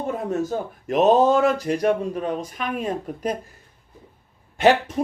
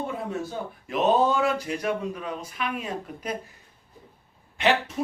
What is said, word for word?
수업을 하면서 여러 제자분들하고 상의한 끝에 백 퍼센트